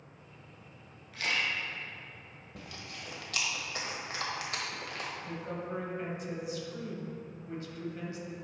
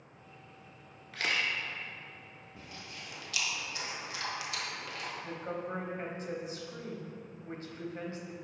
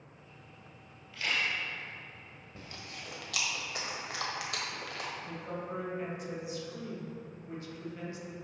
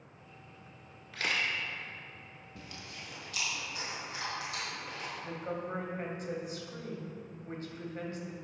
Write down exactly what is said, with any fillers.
The corporate pen set screen, which prevents